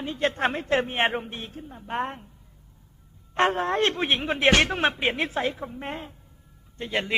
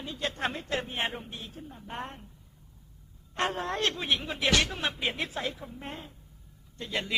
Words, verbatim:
นี่จะทำให้เธอมีอารมณ์ดีขึ้นมาบ้างอะไรผู้หญิงคนเดียวนี้ต้องมาเปลี่ยนนิสัยของแม่จะอย่าลืม